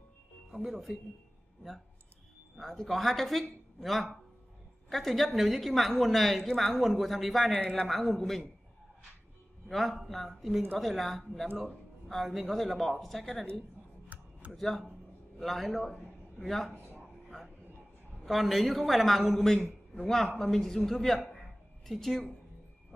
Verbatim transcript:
không biết độ fix nhá. Đấy, thì có hai cách fix đúng không? Cách thứ nhất, nếu như cái mã nguồn này, cái mã nguồn của thằng device này là mã nguồn của mình đúng không? Là, thì mình có thể là ném lỗi, à, mình có thể là bỏ cái jacket này đi, được chưa? Là hết lỗi, được chưa? Đấy. Còn nếu như không phải là mã nguồn của mình đúng không, mà mình chỉ dùng thư viện thì chịu,